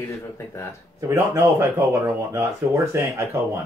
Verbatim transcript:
You didn't think that. So we don't know if I call one or whatnot, so we're saying I call one.